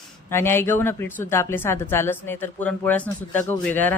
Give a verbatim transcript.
आणि आई गहूनं पीठ सुद्धा आपले साधं चालच नाही, तर पुरणपोळ्यासनं सुद्धा गहू वेगळा